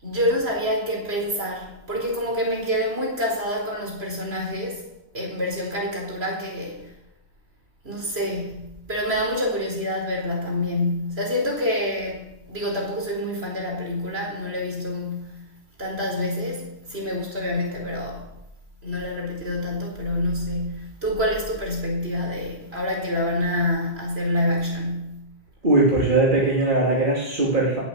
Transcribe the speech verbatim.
yo no sabía qué pensar, porque como que me quedé muy casada con los personajes en versión caricatura que, no sé, pero me da mucha curiosidad verla también. O sea, siento que, digo, tampoco soy muy fan de la película, no la he visto tantas veces, sí me gustó obviamente, pero no la he repetido tanto, pero no sé. ¿Tú cuál es tu perspectiva de ahora que la van a hacer live action? Uy, pues yo de pequeño la verdad que era súper fan